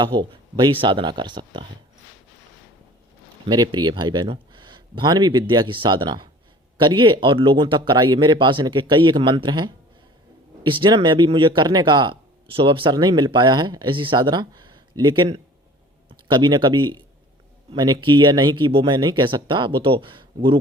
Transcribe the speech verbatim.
हो वही साधना कर सकता है। मेरे प्रिय भाई बहनों, भानवी विद्या की साधना करिए और लोगों तक कराइए। मेरे पास इनके कई एक मंत्र हैं। इस जन्म में अभी मुझे करने का शुभ अवसर नहीं मिल पाया है ऐसी साधना, लेकिन कभी न कभी मैंने की या नहीं की वो मैं नहीं कह सकता, वो तो गुरु